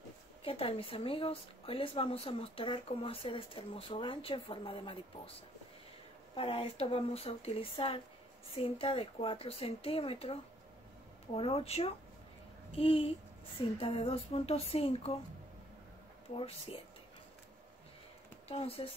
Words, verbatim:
¿Qué tal mis amigos? Hoy les vamos a mostrar cómo hacer este hermoso gancho en forma de mariposa. Para esto vamos a utilizar cinta de cuatro centímetros por ocho y cinta de dos punto cinco por siete. Entonces